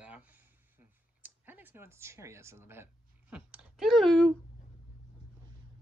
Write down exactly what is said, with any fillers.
That makes me want to Cheerios a little bit. Hmm. Toodaloo!